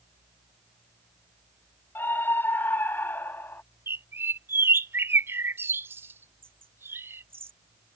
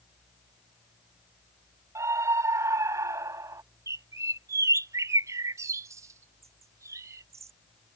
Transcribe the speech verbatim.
(no speech)